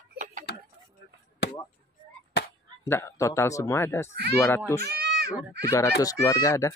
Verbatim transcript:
Enggak, total semua ada dua ratus, tiga ratus keluarga ada.